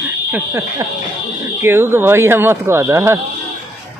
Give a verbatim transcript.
केहू के भैया मत कह दा।